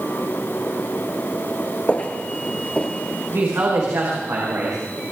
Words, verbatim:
These others justify grace.